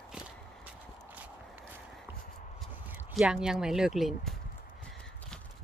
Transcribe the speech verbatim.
ยังยังไม่เลิกเล่น